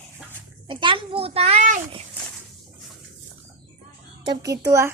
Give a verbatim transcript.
จำปูตายจำกี่ตัว